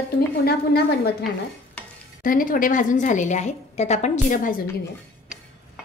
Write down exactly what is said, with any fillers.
तुम्ही पुन्हा पुन्हा बनवत राहणार। धने थोडे भाजून झालेले आहेत, त्यात आपण जिरं भाजून घेऊया।